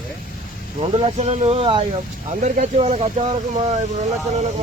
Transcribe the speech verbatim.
రెండు లక్షలు అందరికి వచ్చి వాళ్ళకి వచ్చే వరకు మా ఇప్పుడు రెండు లక్షల